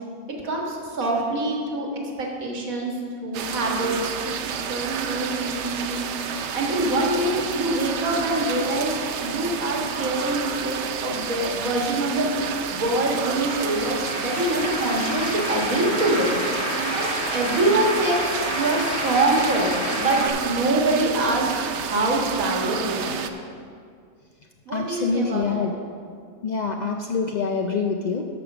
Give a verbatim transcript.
It comes softly through expectations, through habits, through stress, through routines. Until one day you wake up and realize you are carrying a ve- version of the world on your shoulders that you never consciously agreed to live. And everyone says you are strong for it, but nobody asks how tired you are. What do you say Absolutely, about it? I yeah, absolutely, I agree with you.